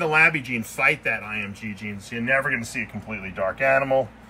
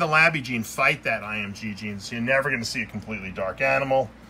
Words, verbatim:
the Labby gene fight that I M G gene, so you're never going to see a completely dark animal.